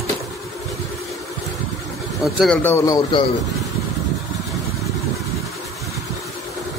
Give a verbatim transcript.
வச்சா கரெக்டாக வரலாம் ஒர்க் ஆகுது.